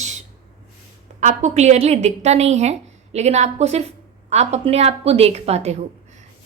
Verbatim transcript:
आपको क्लियरली दिखता नहीं है, लेकिन आपको सिर्फ आप अपने आप को देख पाते हो।